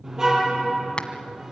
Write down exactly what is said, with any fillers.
(no speech)